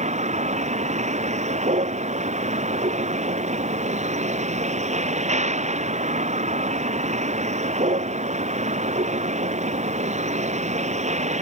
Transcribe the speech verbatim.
(no speech)